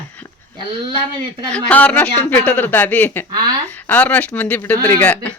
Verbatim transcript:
ಎಲ್ಲಾರು ಅವ್ರನ್ನಷ್ಟು ಬಿಟ್ಟದ್ರದ ಅದಿ ಅವ್ರನ್ನಷ್ಟು ಮಂದಿ ಬಿಟ್ಟಿದ್ರಿ ಈಗ